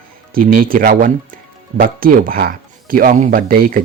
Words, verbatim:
ki ne ki rawan ba keu bha ki ong ba dei ka